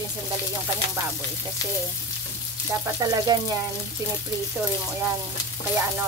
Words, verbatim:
sandali yung kanyang baboy kasi dapat talaga niyan piniprito rin mo yan. Kaya ano,